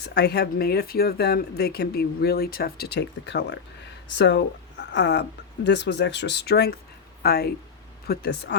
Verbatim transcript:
I have made a few of them. They can be really tough to take the color. So uh, this was extra strength. I put this